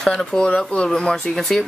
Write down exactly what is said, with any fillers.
Trying to pull it up a little bit more so you can see it.